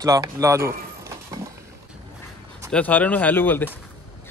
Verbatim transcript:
चला ला जो ते सारे नूं हैलो बोलदे।